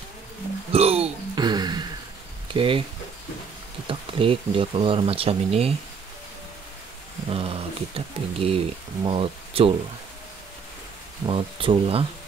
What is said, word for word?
Oke, okay. Kita klik, dia keluar macam ini. Nah, kita pergi mode tool, mode tool lah.